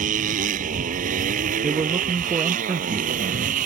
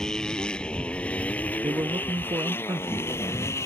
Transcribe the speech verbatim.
They were looking for an earthy thing.